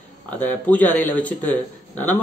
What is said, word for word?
அதை பூஜை அறையில் வச்சுட்டு நம்ம